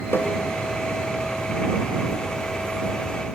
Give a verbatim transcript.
(no speech)